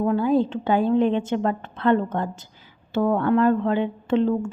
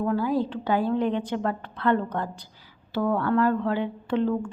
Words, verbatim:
না, একটু টাইম লেগেছে, বাট ভালো কাজ। তো আমার ঘরের তো লুক